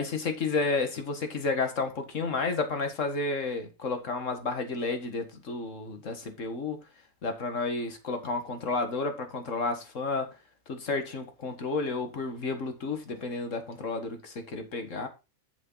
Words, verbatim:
Se você quiser, se você quiser gastar um pouquinho mais, dá pra nós fazer, colocar umas barras de L E D dentro do, da C P U, dá pra nós colocar uma controladora pra controlar as fãs, tudo certinho com o controle, ou por via Bluetooth, dependendo da controladora que você querer pegar.